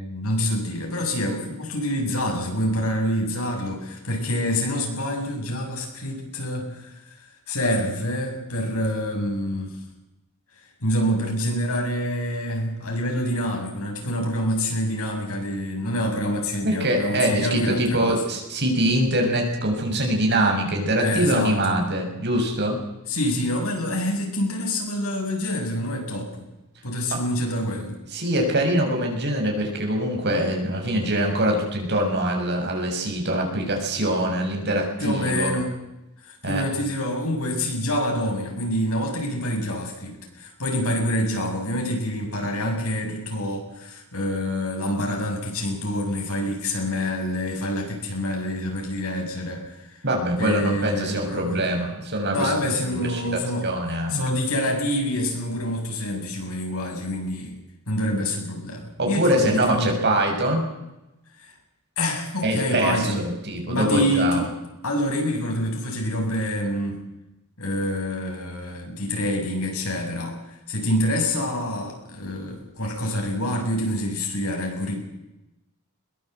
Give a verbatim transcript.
Non ti so dire, però sì, è molto utilizzato, se vuoi imparare a utilizzarlo, perché se non sbaglio JavaScript serve per, ehm, insomma, per generare a livello dinamico, una, tipo una programmazione dinamica, de- non è una programmazione dinamica, la Perché programmazione è dinamica è scritto un'altra tipo cosa. s- siti internet con funzioni dinamiche, Eh, interattive o esatto. animate, giusto? Sì, sì, no, quello, eh, se ti interessa quel, quel genere, secondo me è top. Potresti Ma cominciare da quello. sì, è carino come genere perché comunque alla fine gira ancora tutto intorno al, al sito, all'applicazione, Più o all'interattivo. meno, più o meno ti Eh, dirò, comunque sì, Java domina, quindi una volta che ti impari JavaScript, poi ti impari pure Java, ovviamente devi imparare anche tutto eh, l'ambaradan che c'è intorno, i file X M L, i file H T M L, devi saperli leggere. Vabbè, quello non penso sia un E... problema, è solo una No, vabbè, questione di sono, sono- esercitazione sono anche. dichiarativi e sono pure molto semplici come linguaggi, quindi non dovrebbe essere un problema. Io ti Oppure se no c'è dico, Python, eh, è ok, il terzo Python, tipo, ma dopo ti... Java. Allora io mi ricordo che tu facevi robe mh, eh, di trading, eccetera. Se ti interessa eh, qualcosa al riguardo, io ti consiglio di studiare algoritmi